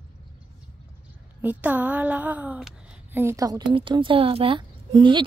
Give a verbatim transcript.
你到了，那你搞的没动作吧？你